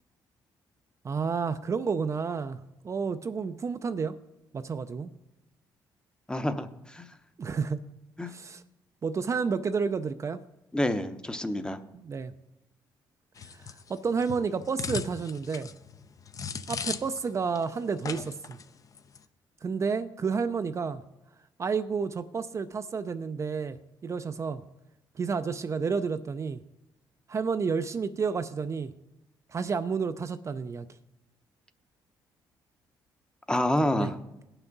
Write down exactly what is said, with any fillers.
아, 그런 거구나. 어, 조금 풋풋한데요? 맞춰가지고. 뭐 또 사연 몇 개 더 읽어드릴까요? 네, 좋습니다. 네. 어떤 할머니가 버스를 타셨는데 앞에 버스가 한 대 더 있었음. 근데 그 할머니가 아이고 저 버스를 탔어야 됐는데 이러셔서 기사 아저씨가 내려드렸더니 할머니 열심히 뛰어가시더니 다시 앞문으로 타셨다는 이야기. 네. 아,